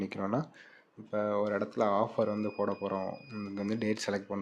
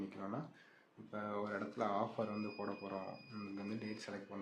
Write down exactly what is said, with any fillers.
பண்ணிக்கிறோன்னா இப்போ ஒரு இடத்துல ஆஃபர் வந்து போட போகிறோம். இங்கே வந்து டேட் செலக்ட் பண்ண